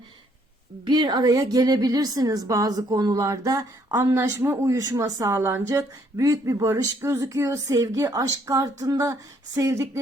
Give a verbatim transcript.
bir araya gelebilirsiniz bazı konularda. Anlaşma, uyuşma sağlanacak. Büyük bir barış gözüküyor. Sevgi, aşk kartında sevdikleri